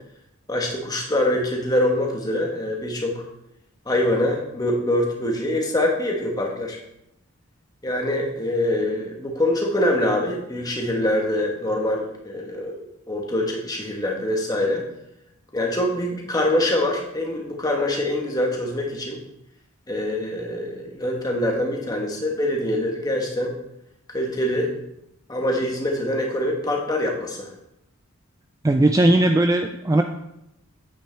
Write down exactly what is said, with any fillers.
Başta kuşlar ve kediler olmak üzere birçok hayvana, börtü böceği ev sahipliği yapıyor parklar. Yani e, bu konu çok önemli abi. Büyük şehirlerde, normal e, orta ölçekli şehirlerde vesaire. Yani çok büyük bir karmaşa var. En, bu karmaşayı en güzel çözmek için e, yöntemlerden bir tanesi belediyeleri gerçekten kaliteli, amaca hizmet eden ekonomik parklar yapması. Yani geçen yine böyle ana